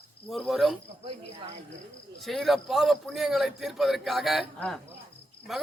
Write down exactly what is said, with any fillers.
ஒருவரும் செய்த பாவ புண்ணியங்களை தீர்ப்பதற்காக